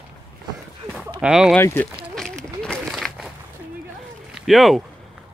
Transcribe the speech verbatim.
I don't like it. I don't like it either. Oh my God. Yo.